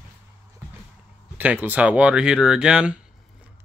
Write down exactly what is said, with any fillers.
Tankless hot water heater again.